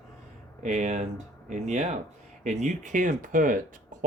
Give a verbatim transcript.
and and yeah, and you can put